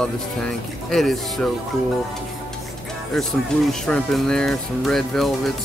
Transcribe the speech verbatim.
Love this tank. It is so cool. There's some blue shrimp in there, some red velvets.